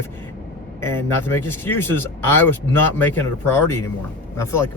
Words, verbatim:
And not to make excuses, I was not making it a priority anymore. I feel like